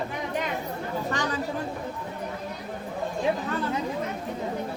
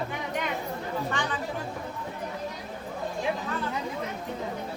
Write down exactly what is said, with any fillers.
ভালো